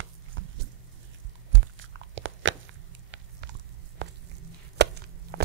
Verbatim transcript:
(no speech)